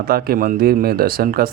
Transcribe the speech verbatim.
माता के मंदिर में दर्शन का